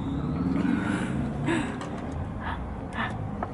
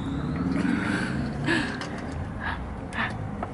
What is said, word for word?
(no speech)